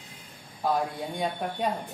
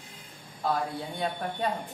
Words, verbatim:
और यही आपका क्या हो गया